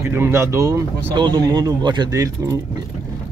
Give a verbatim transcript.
Iluminador, todo mundo gosta dele.